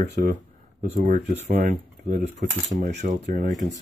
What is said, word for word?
So this will work just fine because I just put this in my shelter and I can see